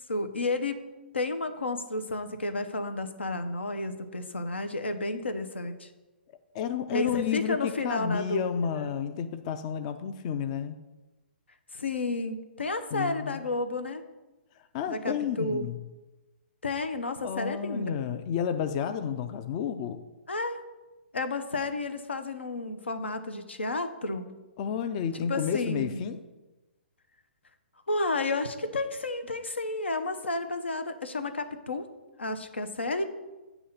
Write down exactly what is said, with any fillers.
Isso. E ele tem uma construção, assim, que ele vai falando das paranoias do personagem, é bem interessante. Era, um- E aí era um você livro fica no que final na cabia dúvida. uma interpretação legal para um filme, né? Sim, tem a série da Sim. Globo, né? Ah, Da Capitu. tem! Tem, nossa, a série é linda. Olha, e ela é baseada no Dom Casmurro? É uma série e eles fazem num formato de teatro. Olha, e tem Tipo começo, meio e assim. fim? Uai, eu acho que tem sim, tem sim. É uma série baseada. Chama Capitu, acho que é a série.